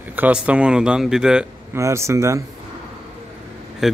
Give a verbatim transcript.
Kastamonu'dan bir de Mersin'den